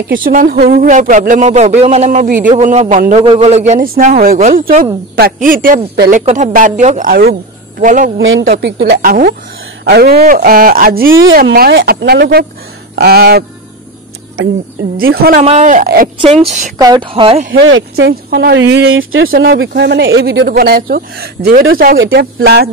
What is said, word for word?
কিছুমান সৰু সৰু প্ৰব্লেমৰ বাবেও মানে মই ভিডিও বনোৱা বন্ধ কৰিব লগিয়া নিচিনা হৈ গল তো বাকি এতিয়া বেলেগ কথা বাদ দিয়ক আৰু বলক মেইন টপিক তুলে আহো আৰু আজি মই আপোনালোকক যিখন আমাৰ এক্সচেঞ্জ কাৰ্ড হয় হে এক্সচেঞ্জ খনৰ ৰি ৰেজিষ্ট্ৰেচনৰ বিষয়ে মানে এই ভিডিওটো বনাইছো যেহেতু চাওক এতিয়া প্লাস